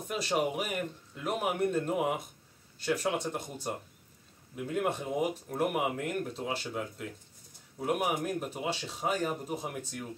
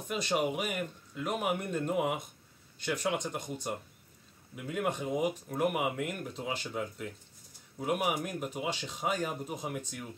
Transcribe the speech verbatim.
סופר שהעורב לא מאמין לנוח שאפשר לצאת החוצה. במילים אחרות, הוא לא מאמין בתורה שבעל פה. הוא לא מאמין בתורה שחיה בתוך המציאות.